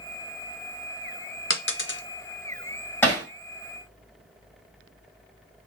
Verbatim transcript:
(no speech)